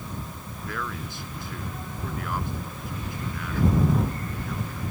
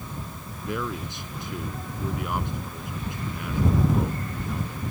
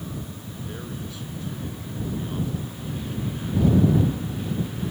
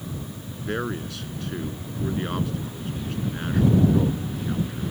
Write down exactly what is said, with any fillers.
varies to where the obstacles reach and